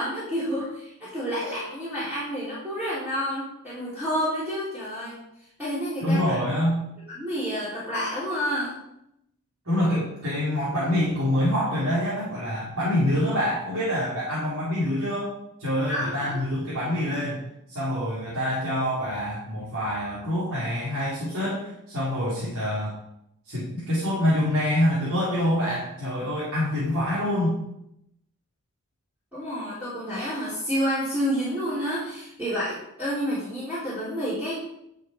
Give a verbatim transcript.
Nó, kiểu, nó, kiểu, lạ lạ nhưng mà ăn thì nó cũng rất là ngon, tại mùi thơm nữa chứ, trời ơi. Ê, thế nên người ta Đúng gọi rồi á. là bánh mì, ờ, độc lạ, đúng hông? Đúng rồi, cái cái món bánh mì cũng mới hot gần đây á, nó gọi là bánh mì nướng các bạn. Không biết là bạn ăn món bánh mì nướng chưa? Trời ơi, người ta nướng cái bánh mì lên, xong rồi người ta cho gọi là một vài ờ, ruốc này hay xúc xích, xong rồi xịt, ờ, xịt cái sốt mayonnaise hay là tương ớt vô các bạn. Trời ơi, ăn dính vãi luôn. Đúng rồi, tôi cũng thấy là họ siêu ăn siêu dính luôn á. Vì vậy, ơ, nhưng mà chị Nhi nhắc tới bánh mì cái